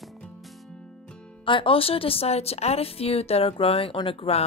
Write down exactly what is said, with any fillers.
I also decided to add a few that are growing on the ground.